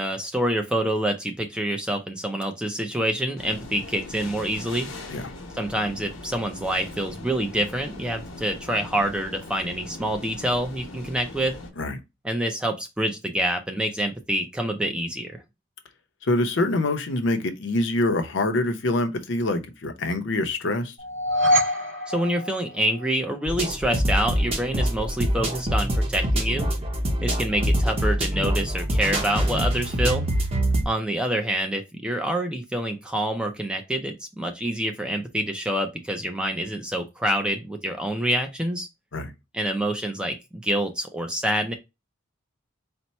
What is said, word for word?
a story or photo lets you picture yourself in someone else's situation, empathy kicks in more easily. Yeah. Sometimes if someone's life feels really different, you have to try harder to find any small detail you can connect with. Right. And this helps bridge the gap and makes empathy come a bit easier. So, do certain emotions make it easier or harder to feel empathy, like if you're angry or stressed? So when you're feeling angry or really stressed out, your brain is mostly focused on protecting you. This can make it tougher to notice or care about what others feel. On the other hand, if you're already feeling calm or connected, it's much easier for empathy to show up because your mind isn't so crowded with your own reactions. Right. And emotions like guilt or sadness